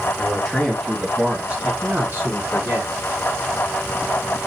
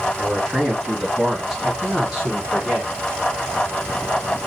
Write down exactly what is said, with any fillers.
on a tramp through the forest. I cannot soon forget.